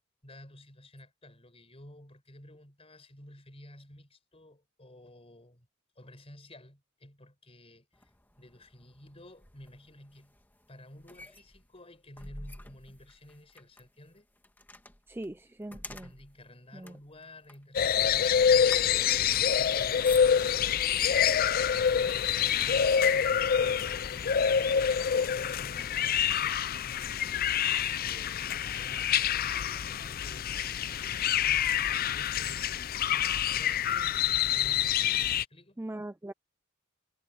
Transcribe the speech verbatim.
dada tu situación actual. Lo que yo, ¿por qué te preguntaba si tú preferías mixto o, o presencial? Es porque de tu finiquito, me imagino, es que para un lugar físico hay que tener un- como una inversión inicial, ¿se entiende? Sí, sí, se entiende. Tendréis que arrendar un lugar, hay que hacer ¿Me explico? Más claro.